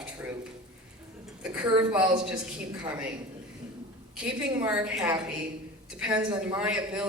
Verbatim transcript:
troop. The curveballs just keep coming. Keeping Mark happy depends on my ability